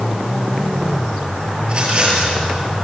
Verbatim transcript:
(no speech)